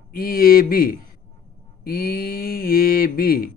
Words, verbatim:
E A B E A B